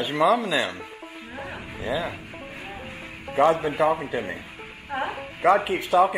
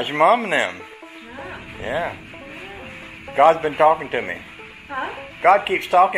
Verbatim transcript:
How's your mom and them? Yeah. Yeah. God's been talking to me. Huh? God keeps talking.